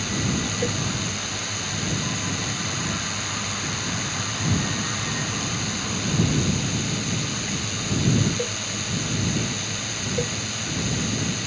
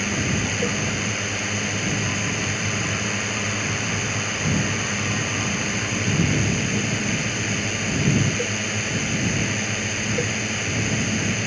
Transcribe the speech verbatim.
(no speech)